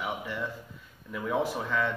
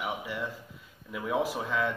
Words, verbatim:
out death. And then we also had